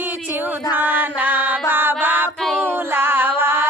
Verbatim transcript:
चिवधाना बाबा फुलावा